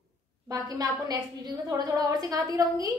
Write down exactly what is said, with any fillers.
बाकी मैं आपको नेक्स्ट वीडियो में थोड़ा थोड़ा और सिखाती रहूंगी।